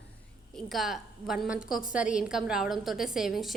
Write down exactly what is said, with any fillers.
ఇంకా వన్ మంత్కి ఒకసారి ఇన్కమ్ రావడంతో సేవింగ్స్